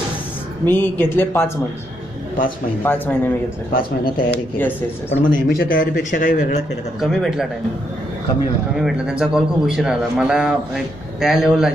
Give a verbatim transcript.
मी घेतले पाच महिने पाच महिने पाच महिने मी घेतले पाच महिने तयारी केली. Yes yes. पण मग नेहमीच्या तयारीपेक्षा काही वेगळं केलं का? कमी भेटला टाइम. कमी कमी भेटला. त्यांचा कॉल खूप उशीर आला मला त्या लेवलला